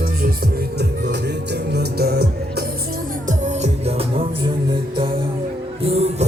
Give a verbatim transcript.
Вже спить, не дворі темнота, чи давно вже не так.